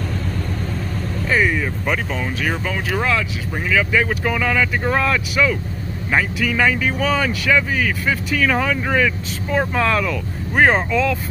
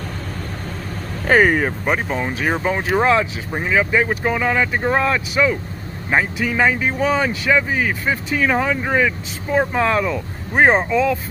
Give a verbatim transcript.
Hey everybody, Bones here, Bones Garage, just bringing you an update what's going on at the garage. So, nineteen ninety-one Chevy fifteen hundred sport model. We are all